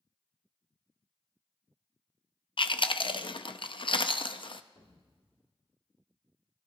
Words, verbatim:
(no speech)